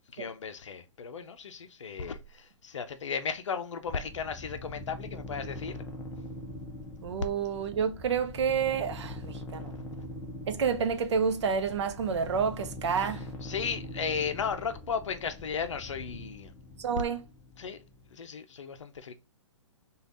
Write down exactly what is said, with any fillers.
Guión B S G. Pero bueno, sí, sí, se, se acepta. ¿Y de México algún grupo mexicano así recomendable que me puedas decir? Uh, yo creo que... Ah, mexicano. Es que depende qué te gusta. ¿Eres más como de rock, ska? Sí, eh, no, rock pop en castellano soy... Soy. Sí, sí, sí, soy bastante free.